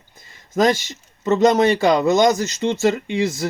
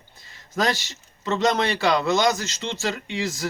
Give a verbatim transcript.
Значить, проблема яка? Вилазить штуцер із